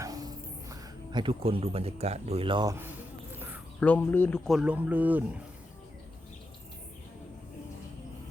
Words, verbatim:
ให้ทุกคนดูบรรยากาศโดยรอบลมลื่นทุกคนลมลื่น